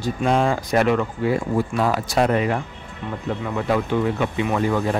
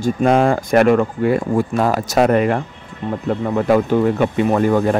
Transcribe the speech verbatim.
जितना शैडो रखोगे वो उतना अच्छा रहेगा। मतलब मैं बताऊँ तो गप्पी मौली वगैरह